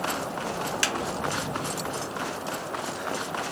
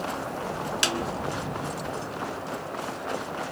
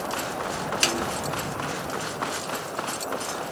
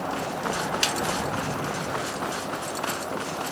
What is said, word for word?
(no speech)